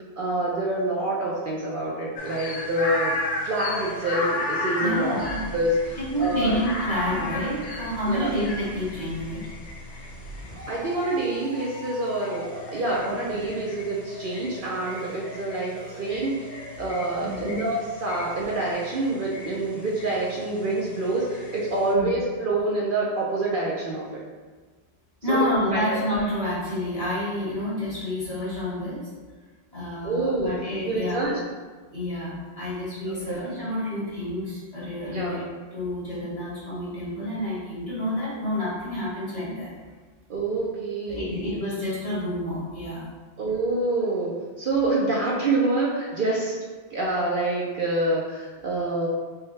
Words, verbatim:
Uh, there are a lot of things about it. Like the flag itself says a lot because I think uh, painting a flag, right? Uh, how many yeah, days that you change I think on a daily basis, or yeah, on a daily basis, it's changed, and it's uh, like saying uh, in the south, in the direction with, in which direction winds blows, it's always it? flown in the opposite direction of it. So No, it no, no, that's matters. not true actually. I, you know, just researched on this. Uh, but Oh, it, you yeah, research? yeah, I just Okay. researched about few things re- Yeah. related to Jagannath Swami temple and I came to know that no, nothing happens like that. It, Okay. it was just a rumor, yeah. Oh, so that rumor just uh, like uh, uh,